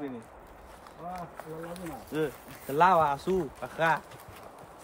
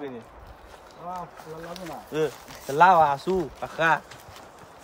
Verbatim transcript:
Ini. Ah, lava na. Eh, lava azul, acá.